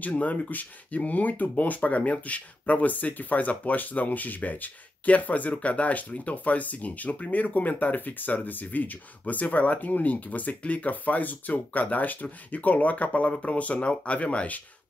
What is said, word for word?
dinâmicos e muito bons pagamentos para você que faz apostas da um x bet. Quer fazer o cadastro? Então faz o seguinte, no primeiro comentário fixado desse vídeo, você vai lá, tem um link, você clica, faz o seu cadastro e coloca a palavra promocional Ave Mais.